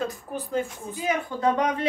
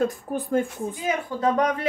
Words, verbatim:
Этот вкусный вкус. Сверху добавляем